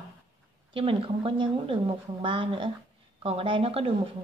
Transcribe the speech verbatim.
chứ mình không có nhấn đường một phần ba nữa. Còn ở đây nó có đường một phần